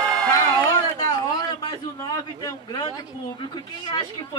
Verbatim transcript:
Da hora, da hora, mas o nove tem um grande público. E quem acha que foi